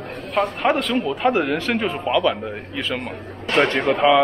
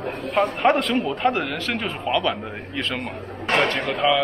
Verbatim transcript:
他他的生活，他的人生就是滑板的一生嘛，再结合他